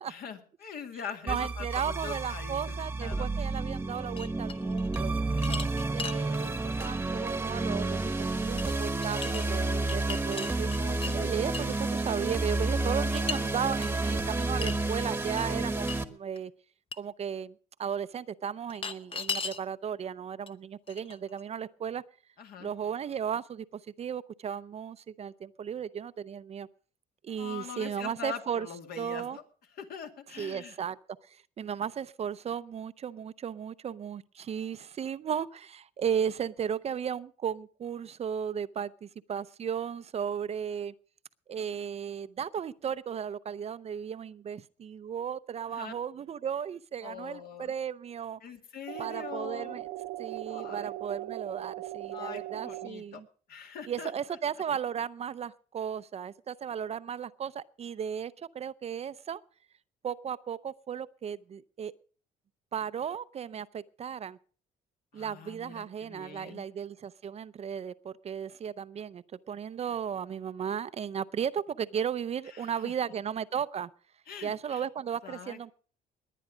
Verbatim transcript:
Pues ya, Nos eso pasa por enterábamos de todos las países, cosas después claro. que ya le habían dado la vuelta al mundo, de tanto, ¿no?, los los espectáculos de de reproducirnos. Oye, eso que usted no sabía, que yo creo que todos los niños andaban en en camino a la escuela, ya éramos, eh, como que adolescentes, estábamos en el en la preparatoria, no éramos niños pequeños, de camino a la escuela, Ajá. los jóvenes llevaban sus dispositivos, escuchaban música en el tiempo libre, yo no tenía el mío. Y No, no si mi mamá decías se nada, pero los veías, esforzó ¿no? sí, exacto. Mi mamá se esforzó mucho, mucho, mucho, muchísimo, eh, se enteró que había un concurso de participación sobre, eh, datos históricos de la localidad donde vivíamos, investigó, Ajá. trabajó duro y se ganó el Oh, premio ¿en para poderme serio? sí, para Ay. podérmelo dar, sí, la Ay, qué verdad sí. bonito. Y eso eso te hace valorar más las cosas, eso te hace valorar más las cosas, y de hecho creo que eso, poco a poco, fue lo que d eh, paró que me afectaran las Ah, vidas mira qué ajenas, la la bien. idealización en redes, porque decía también: "Estoy poniendo a mi mamá en aprietos porque quiero vivir una vida que no me toca". Ya eso lo ves cuando vas creciendo Exacto.